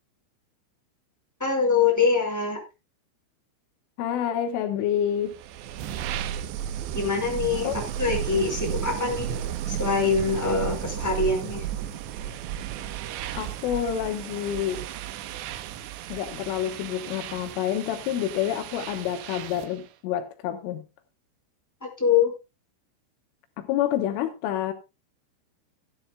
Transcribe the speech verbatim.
Halo Dea, Hai Febri. gimana nih? Oh, Aku lagi sibuk apa nih selain eh, kesehariannya? aku lagi nggak terlalu sibuk ngapa-ngapain, tapi B T W aku ada kabar buat kamu. Atuh, Aku mau ke Jakarta.